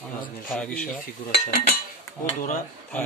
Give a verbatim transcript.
Figura c'è. Odora